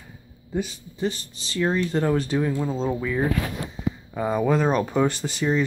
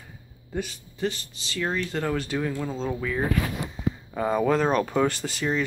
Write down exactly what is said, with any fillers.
This, this series that I was doing went a little weird. Uh, whether I'll post the series